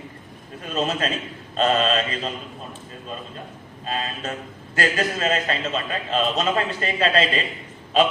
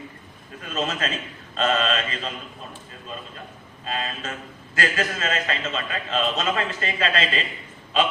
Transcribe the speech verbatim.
This is Roman Sani. Uh, he is one of the founders. This is Gaurav Puja. And uh, this, this is where I signed the contract. Uh, one of my mistakes that I did.